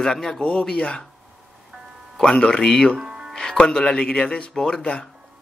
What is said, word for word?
me agobia, cuando río, cuando la alegría desborda,